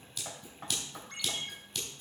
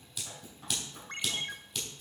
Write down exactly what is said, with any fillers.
(no speech)